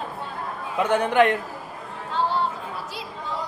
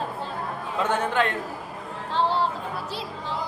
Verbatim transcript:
Pertanyaan terakhir. Kalau ketemu jin,